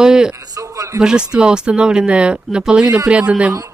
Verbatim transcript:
божество, установленное наполовину преданным